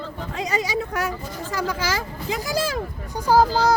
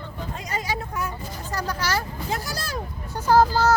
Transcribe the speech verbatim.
Ay, ay, ano ka? Kasama ka? Diyan ka lang. Sasama.